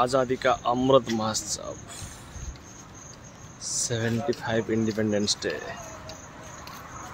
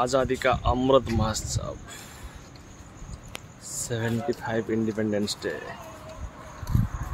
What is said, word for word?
आज़ादी का Amrit Mahotsav, seventy five independence day.